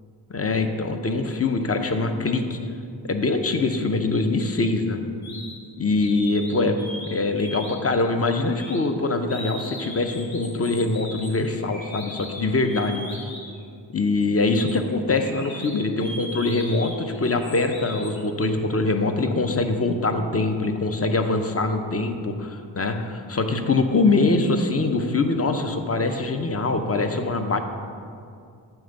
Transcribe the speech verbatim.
É, então, tem um filme, cara, que chama Clique. É bem antigo esse filme, é de dois mil e seis, né? E, pô, é, é legal pra caramba. Imagina, tipo, pô, na vida real, se você tivesse um controle remoto universal, sabe? Só que de verdade. E é isso que acontece lá no filme. Ele tem um controle remoto, tipo, ele aperta os botões do controle remoto, ele consegue voltar no tempo, ele consegue avançar no tempo, né? Só que, tipo, no começo, assim, do filme, nossa, isso parece genial, parece uma